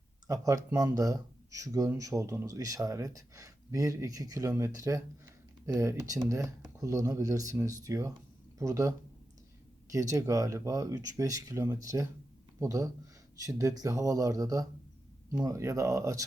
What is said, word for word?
Apartmanda şu görmüş olduğunuz işaret bir iki kilometre e, içinde kullanabilirsiniz diyor. Burada gece galiba üç beş kilometre, bu da şiddetli havalarda da mı ya da açık